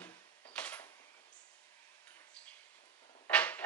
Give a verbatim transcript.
(no speech)